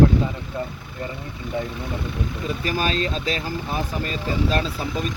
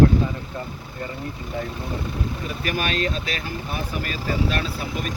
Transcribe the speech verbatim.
രക്ഷപ്പെടുത്താനൊക്കെ ഇറങ്ങിയിട്ടുണ്ടായിരുന്നു. കൃത്യമായി അദ്ദേഹം ആ സമയത്ത് എന്താണ് സംഭവിച്ചത്